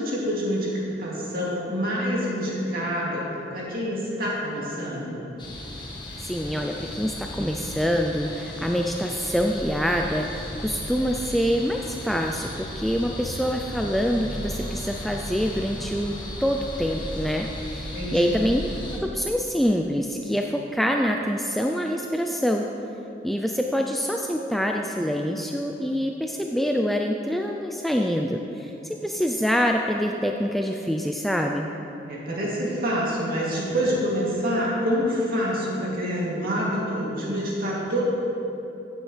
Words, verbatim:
Tipo de meditação mais indicada para quem está começando? Sim, olha, para quem está começando, a meditação guiada costuma ser mais fácil, porque uma pessoa vai falando o que você precisa fazer durante o todo o tempo, né? E aí Entendi. também tem opções simples, que é focar na atenção à respiração. E você pode só sentar em silêncio e perceber o ar entrando e saindo, sem precisar aprender técnicas difíceis, sabe? É, parece fácil, mas depois de começar, como faço para criar um hábito de meditar todo